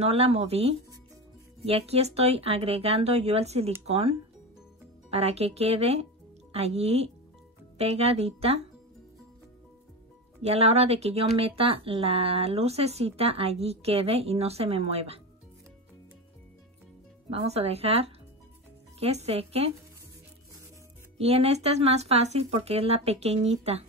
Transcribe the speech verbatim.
No la moví. Y aquí estoy agregando yo el silicón para que quede allí pegadita. Y a la hora de que yo meta la lucecita, allí quede y no se me mueva. Vamos a dejar que seque. Y en esta es más fácil porque es la pequeñita.